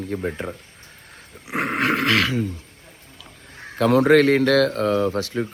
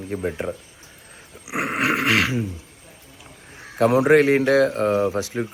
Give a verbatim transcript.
എനിക്ക് better. കമോഡർ എലീൻ്റെ first look